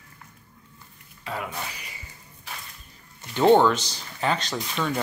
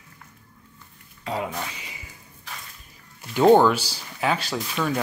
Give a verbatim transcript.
I don't know. The doors actually turned out